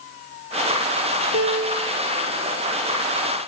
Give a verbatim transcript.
(no speech)